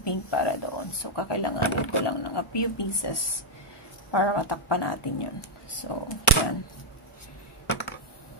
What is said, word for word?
pink para doon. So, kakailanganin ko lang ng a few pieces para matakpan natin yun. So, yan.